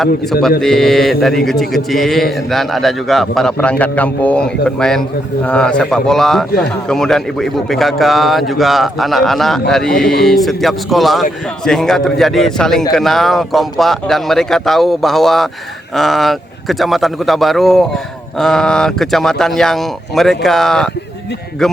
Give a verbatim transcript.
seperti dari kecil-kecil, dan ada juga para perangkat kampung ikut main uh, sepak bola, kemudian ibu-ibu P K K, juga anak-anak dari setiap sekolah, sehingga terjadi saling kenal, kompak, dan mereka tahu bahwa uh, Kecamatan Kota Baru uh, kecamatan yang mereka gemar